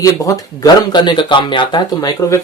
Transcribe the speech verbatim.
ये बहुत गर्म करने का काम में आता है, तो माइक्रोवेव